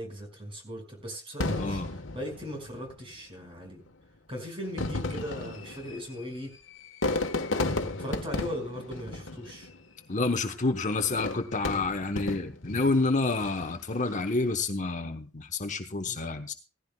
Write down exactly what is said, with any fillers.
ذا ترانسبورتر، بس بصراحه امم بقالي كتير ما اتفرجتش عليه. كان في فيلم جديد كده مش فاكر اسمه ايه ليه، اتفرجت عليه ولا برضه ما شفتوش؟ لا ما شفتوش. انا سا- كنت ع- يعني ناوي ان انا اتفرج عليه، بس ما ما حصلش فرصة يعني.